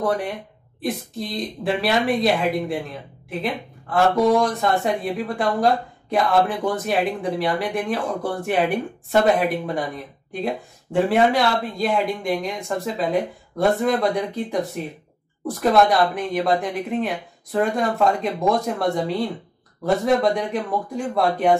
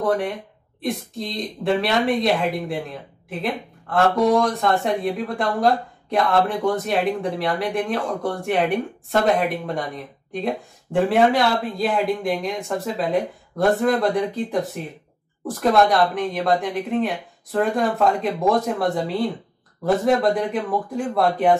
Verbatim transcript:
लोगों ने इसकी दरमियान में ये हेडिंग देनी है, ठीक है। आपको साथ साथ ये भी बताऊंगा कि आपने कौन सी हेडिंग दरमियान में देनी है और कौन सी हेडिंग सब हेडिंग बनानी है, ठीक है। दरमियान में आप ये हेडिंग देंगे, सबसे पहले ग़ज़वे बदर की तफसीर, उसके बाद आपने ये बातें लिखनी है सूरह अल-अनफ़ाल के बहुत से मज़ामीन ग़ज़वे बदर के मुख्तलिफ वाक़यात